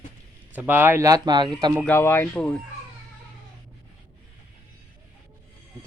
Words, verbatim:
Sa bahay lahat makikita mo gawain po.